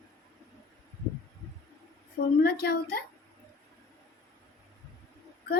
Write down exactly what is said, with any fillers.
Formula क्या होता है?